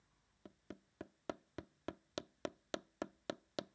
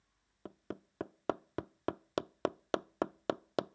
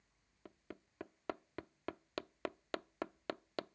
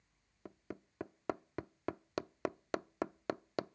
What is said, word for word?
(no speech)